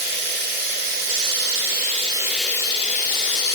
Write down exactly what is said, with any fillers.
(no speech)